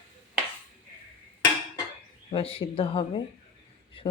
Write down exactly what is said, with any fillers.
এবার সিদ্ধ হবে।